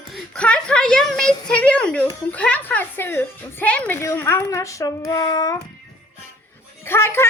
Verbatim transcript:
Kar kar yanmayı seviyorum diyorsun. Kar kar seviyorsun. Sevme diyorum, anlaşıldı. Kar kar